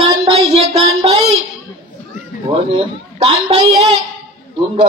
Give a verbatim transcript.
कानबाई से कानबाई कौन है? कानबाई है उनका